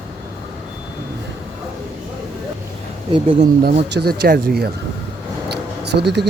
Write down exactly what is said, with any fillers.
এই বেগুন দাম হচ্ছে যে চার রিয়াল। সৌদি থেকে